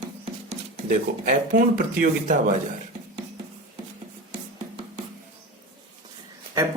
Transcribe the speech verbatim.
देखो अपूर्ण प्रतियोगिता बाजार,